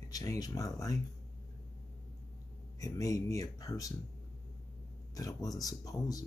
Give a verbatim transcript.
It changed my life. It made me a person that I wasn't supposed to